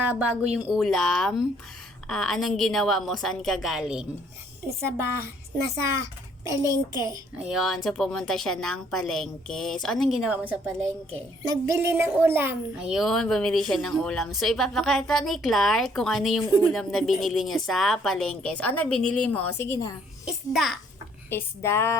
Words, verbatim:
Bago yung ulam, uh, anong ginawa mo? Saan ka galing? Nasa ba, nasa palengke. Ayun, so pumunta siya ng palengke. So anong ginawa mo sa palengke? Nagbili ng ulam. Ayun, bumili siya ng ulam. So ipapakita ni Clark kung ano yung ulam na binili niya sa palengke. So ano binili mo? Sige na. Isda. Isda.